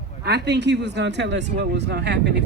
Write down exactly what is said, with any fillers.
I think he was going to tell us what was going to happen if